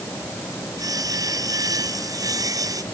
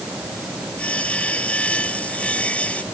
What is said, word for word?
(no speech)